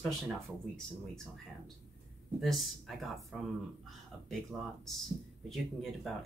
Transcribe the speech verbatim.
especially not for weeks and weeks on hand. This I got from a Big Lots, but you can get about